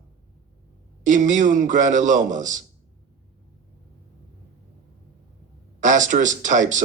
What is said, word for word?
Immune granulomas. Asterisk types